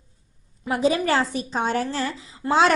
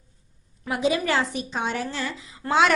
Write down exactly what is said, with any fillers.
மகரம் ராசிக்காரங்க மாற